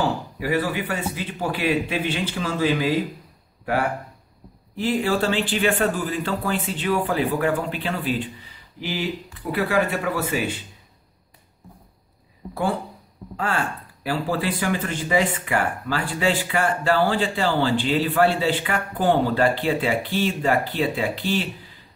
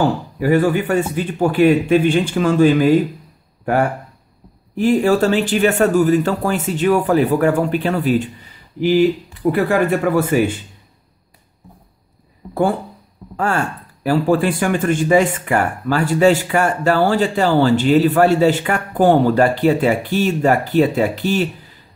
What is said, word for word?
Bom, eu resolvi fazer esse vídeo porque teve gente que mandou e-mail, tá? E eu também tive essa dúvida, então coincidiu, eu falei, vou gravar um pequeno vídeo. E o que eu quero dizer para vocês? Com... Ah, é um potenciômetro de dez K, mas de dez K da onde até onde? Ele vale dez K como? Daqui até aqui, daqui até aqui?